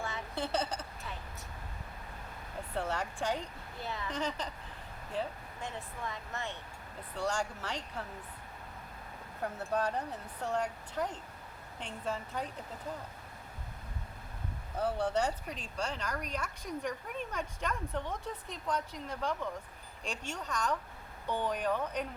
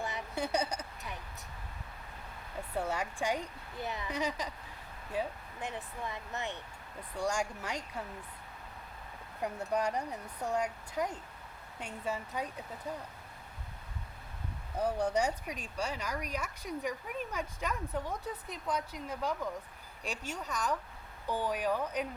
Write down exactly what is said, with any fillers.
Stalactite. A stalactite? Yeah. Yep. Then a stalagmite. The stalagmite comes from the bottom and the stalactite hangs on tight at the top. Oh, well, that's pretty fun. Our reactions are pretty much done, so we'll just keep watching the bubbles. If you have oil and